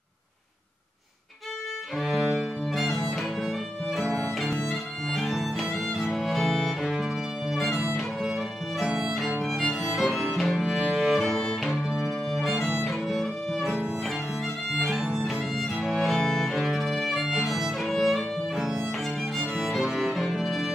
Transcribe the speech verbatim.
(no speech)